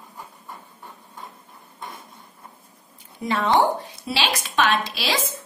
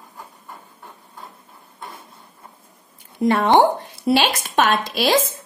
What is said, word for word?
Now, next part is